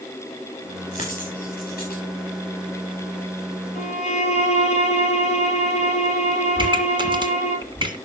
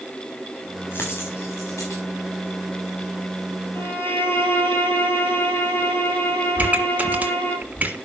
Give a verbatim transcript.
(no speech)